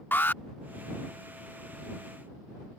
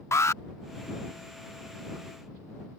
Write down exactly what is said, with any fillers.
(no speech)